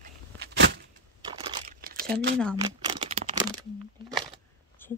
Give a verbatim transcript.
真的那么。